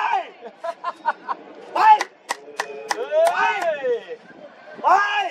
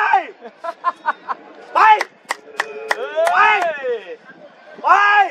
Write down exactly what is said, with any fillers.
ไปไปไป